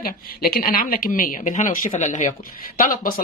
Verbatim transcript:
لكن انا عامله كميه بالهنا والشفا للي هياكل. ثلاث بصل